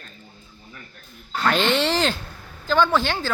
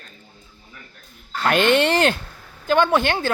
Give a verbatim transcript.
ไปจะวันบ่เฮงติ